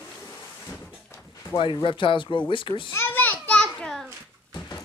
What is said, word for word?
Why did reptiles grow whiskers?